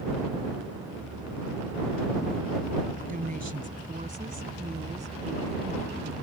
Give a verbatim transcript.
Donations of horses, mules,